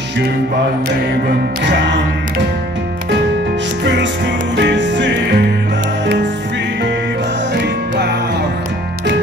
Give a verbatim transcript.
Überleben kann. Spürst du die Seele?